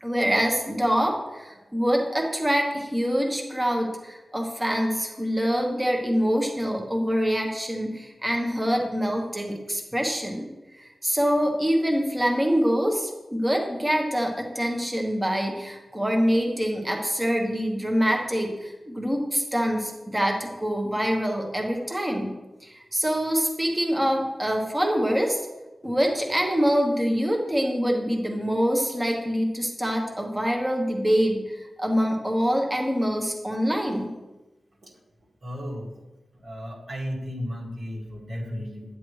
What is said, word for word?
whereas dog would attract huge crowd of fans who love their emotional overreaction and heart melting expression. So even flamingos could gather attention by coordinating absurdly dramatic group stunts that go viral every time. So speaking of uh, followers, which animal do you think would be the most likely to start a viral debate among all animals online? Oh, uh, I think monkey would definitely